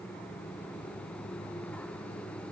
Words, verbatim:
(no speech)